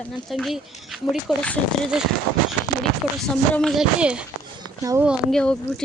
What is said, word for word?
ನನ್ನ ತಂಗಿ ಮುಡಿ ಕೊಡೋ ಹೇಳ್ತಿರೋದು ಮುಡಿ ಕೊಡೋ ಸಂಭ್ರಮದಲ್ಲಿ ನಾವು ಹಂಗೆ ಹೋಗ್ಬಿಟ್ಟು